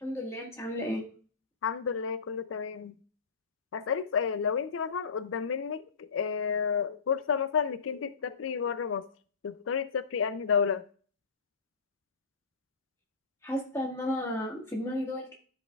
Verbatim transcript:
الحمد لله، انت عامله ايه؟ الحمد لله كله تمام. هسألك سؤال، لو انت مثلا قدام منك آه، فرصة مثلا انك انت تسافري برا مصر، تختاري تسافري انهي دولة؟ حاسه ان انا في دماغي دول